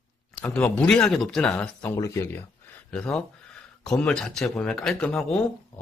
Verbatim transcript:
아무튼 막 무리하게 높지는 않았던 걸로 기억해요. 그래서 건물 자체 보면 깔끔하고